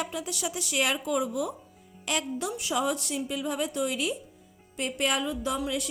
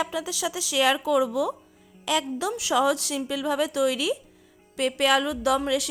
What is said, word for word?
আপনাদের সাথে শেয়ার করব একদম সহজ সিম্পল ভাবে তৈরি পেঁপে আলুর দম রেসিপি।